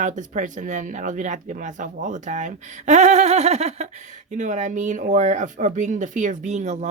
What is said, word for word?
out this person, then I don't even have to be myself all the time. You know what I mean? Or or being the fear of being alone.